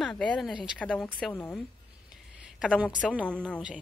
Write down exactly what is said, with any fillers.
Primavera, né, gente? Cada uma com seu nome. Cada uma com seu nome, não, gente.